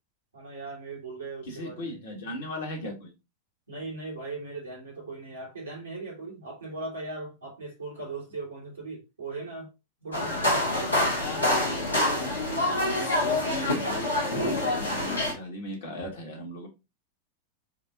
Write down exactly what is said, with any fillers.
हाँ ना यार, मैं भी भूल गया उसके किसी बारे में। कोई जानने वाला है क्या कोई? नहीं नहीं भाई, मेरे ध्यान में तो कोई नहीं है। आपके ध्यान में है क्या कोई? आपने बोला था यार, अपने स्कूल का दोस्त है वो, कौन सा तो भी वो है ना, छोटा सा। शादी में एक आया था यार हम लोग।